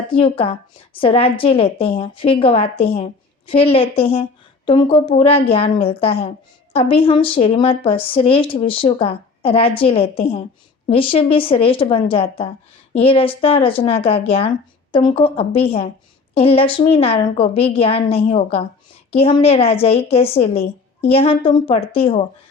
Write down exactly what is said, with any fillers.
सतयुग का स्वराज्य लेते हैं, फिर गवाते हैं, फिर लेते हैं, तुमको पूरा ज्ञान मिलता है। अभी हम श्रीमत पर श्रेष्ठ विश्व का राज्य लेते हैं, विश्व भी श्रेष्ठ बन जाता। ये रचना रचना का ज्ञान तुमको अब भी है। इन लक्ष्मी नारायण को भी ज्ञान नहीं होगा कि हमने राजाई कैसे ली। यहाँ तुम पढ़ती हो